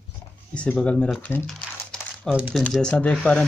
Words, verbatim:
इसे बगल में रखते हैं। और जैसा देख पा रहे हैं